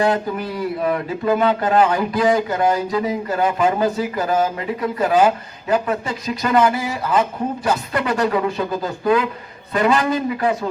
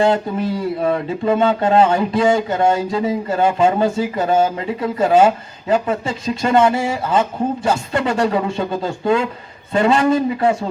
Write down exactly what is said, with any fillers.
तुम्ही डिप्लोमा करा, I T I करा, इंजिनिअरिंग करा, फार्मसी करा, मेडिकल करा, या प्रत्येक शिक्षणाने हा खूप जास्त बदल घडू शकत असतो, सर्वांगीण विकास होतो.